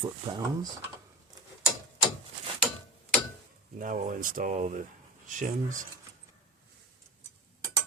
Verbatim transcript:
foot-pounds. Now we'll install the shims.